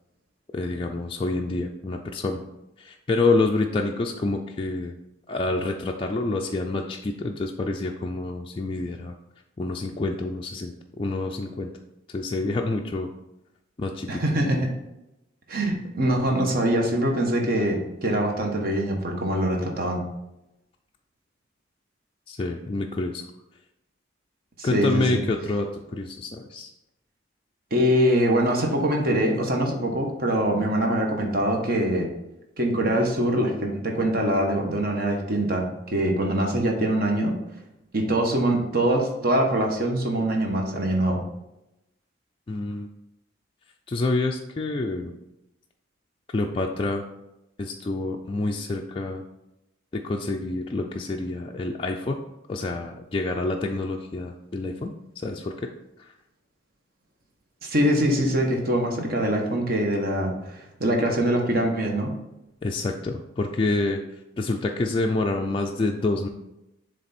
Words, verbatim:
eh, digamos, hoy en día, una persona. Pero los británicos como que al retratarlo lo hacían más chiquito, entonces parecía como si midiera unos cincuenta, unos sesenta, unos cincuenta. Entonces se veía mucho más chiquito. No, no sabía, siempre pensé que, que era bastante pequeño por cómo lo retrataban. Sí, muy curioso. Sí, sí, Cuéntame qué sí. otro dato curioso sabes. Eh, bueno, hace poco me enteré, o sea, no hace poco, pero mi hermana me había comentado que, que en Corea del Sur la gente cuenta la edad de, de una manera distinta, que cuando nace ya tiene un año y todos suman, todos, toda la población suma un año más en año nuevo. Mm, ¿Tú sabías que Cleopatra estuvo muy cerca de conseguir lo que sería el iPhone? O sea, llegar a la tecnología del iPhone. ¿Sabes por qué? Sí, sí, sí, sé que estuvo más cerca del iPhone que de la, de la creación de las pirámides, ¿no? Exacto, porque resulta que se demoraron más de dos meses